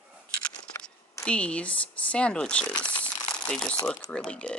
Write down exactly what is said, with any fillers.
these sandwiches. They just look really good.